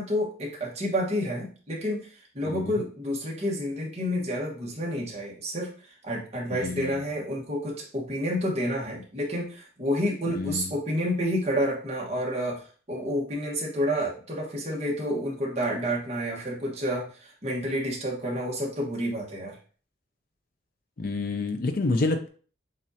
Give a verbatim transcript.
तो एक अच्छी बात ही है, लेकिन लोगों को हुँ, दूसरे की ज़िंदगी में ज़्यादा घुसना नहीं चाहिए। सिर्फ़ एड एडवाइस देना हुँ, है, उनको कुछ ओपिनियन तो देना है, लेकिन वही उन उस हुँ, ओपिनियन पे ही खड़ा रखना और वो ओपिनियन से थोड़ा थोड़ा फिसल गई तो उनको डा डाँटना या फिर कुछ मेंटली डिस्टर्ब करना, वो सब तो बुरी बात है यार। हुँ, लेकिन मुझे लग